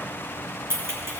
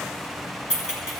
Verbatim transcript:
(no speech)